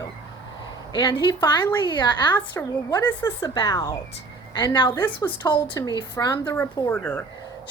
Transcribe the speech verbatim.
And he finally uh, asked her, well, what is this about? And now this was told to me from the reporter.